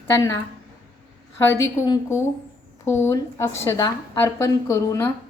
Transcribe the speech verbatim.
त्यांना हळदी कुंकू फूल अक्षदा अर्पण करून